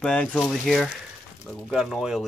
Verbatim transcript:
bags over here. We've got an oil